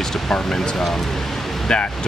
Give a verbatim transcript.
Department um, that